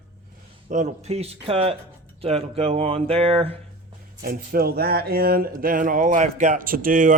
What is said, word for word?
little piece cut that'll go on there and fill that in. Then all I've got to do,